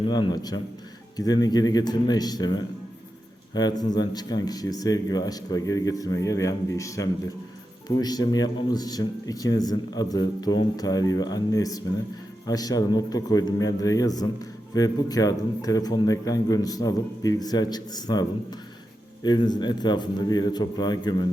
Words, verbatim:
anlatacağım. Gideni geri getirme işlemi, hayatınızdan çıkan kişiyi sevgi ve aşkla geri getirmeye yarayan bir işlemdir. Bu işlemi yapmamız için ikinizin adı, doğum tarihi ve anne ismini aşağıda nokta koyduğum yerlere yazın ve bu kağıdın telefonun ekran görüntüsünü alıp bilgisayar çıktısını alın. Evinizin etrafında bir yere toprağa gömün.